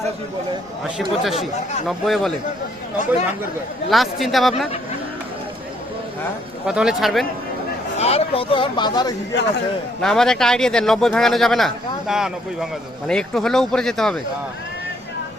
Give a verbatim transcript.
আশি পঁচাশি নব্বই বলে, লাস্ট চিন্তা ভাবনা কত হলে ছাড়বেন? না আমাদের একটা আইডিয়া দেন, নব্বই ভাঙানো যাবে না? মানে একটু হলেও উপরে যেতে হবে।